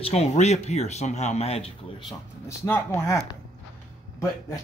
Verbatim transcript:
it's going to reappear somehow magically or something. It's not going to happen. But that's